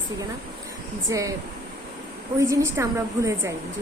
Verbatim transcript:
ঠিক না, যে ওই জিনিসটা আমরা ভুলে যাই।